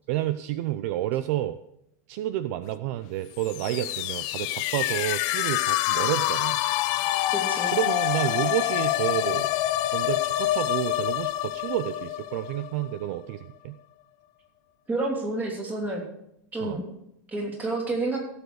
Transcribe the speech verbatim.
왜냐면 지금은 우리가 어려서 친구들도 만나고 하는데 더 나이가 들면 다들 바빠서 친구들이 다 좀 멀어지잖아. 그치. 그러면 난 로봇이 더 뭔가 적합하고 자 로봇이 더 친구가 될 수 있을 거라고 생각하는데 너는 어떻게 생각해? 그런 부분에 있어서는 어. 좀 걔- 그렇게 생각